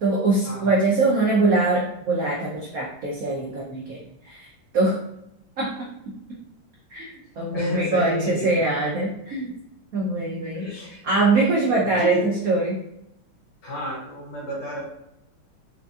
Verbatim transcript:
तो उस हाँ। वजह से उन्होंने बुलाया बुलाया था कुछ प्रैक्टिस या ये करने के लिए। तो तो वो मेरे को सही अच्छे से है। याद है। तो वही वही, आप भी कुछ बता रहे थे स्टोरी। हाँ तो मैं बता